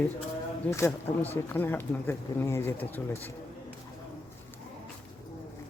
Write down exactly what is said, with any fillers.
যেটা আমি সেখানে আপনাদেরকে নিয়ে যেতে চলেছি।